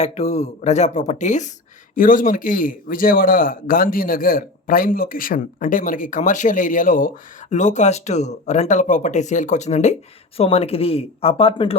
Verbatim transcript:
Back to Raza properties. ఈరోజు మనకి Vijayawada Gandhinagar prime location అంటే మనకి కమర్షియల్ ఏరియాలో లో కాస్ట్ రెంటల్ ప్రాపర్టీ సేల్కి వచ్చిందండి. సో మనకి ఇది అపార్ట్మెంట్లో